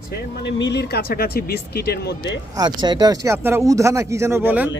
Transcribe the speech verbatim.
মানে মিলির কাছাকাছি বিস্কিটের মধ্যে। আচ্ছা, এটা কি আপনারা উধা না কি যেন বলেন?